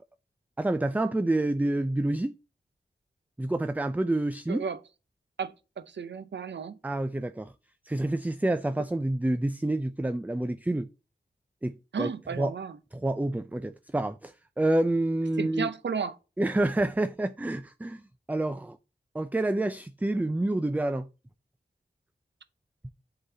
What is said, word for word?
Attends, mais t'as fait un peu de, de biologie? Du coup, en fait, t'as fait un peu de chimie? Euh, ab- absolument pas, non. Ah, ok, d'accord. Parce que je réfléchissais à sa façon de, de dessiner, du coup, la, la molécule. Et avec Oh, alors trois, là, trois O, bon, ok, c'est pas grave. c'est Euh, bien trop loin. Alors, en quelle année a chuté le mur de Berlin?